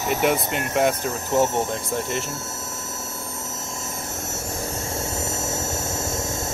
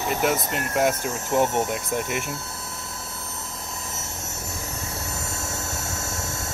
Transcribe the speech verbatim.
It does spin faster with twelve volt excitation.